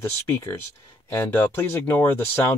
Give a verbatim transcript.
the speakers. And uh, please ignore the sound